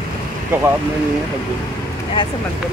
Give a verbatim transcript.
कबाब में नहीं है सब्जी ऐसे मत बोलो।